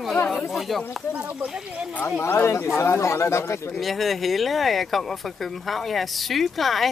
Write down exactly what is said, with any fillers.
Jeg hedder Helle, og jeg kommer fra København. Jeg er sygepleje.